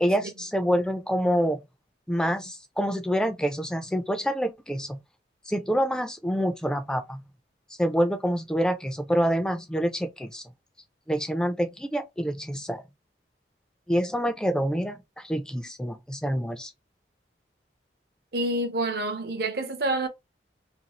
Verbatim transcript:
ellas se vuelven como más, como si tuvieran queso, o sea, sin tú echarle queso. Si tú lo amas mucho la papa, se vuelve como si tuviera queso, pero además yo le eché queso, le eché mantequilla y le eché sal. Y eso me quedó, mira, riquísimo ese almuerzo. Y bueno, y ya que se está